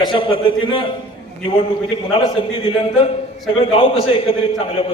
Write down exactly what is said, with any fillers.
अशा पद्धतीनं निवडणुकीची कुणाला संधी दिल्यानंतर सगळं गाव कसं एकत्रित चांगल्या